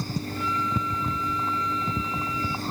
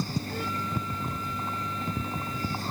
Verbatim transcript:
(no speech)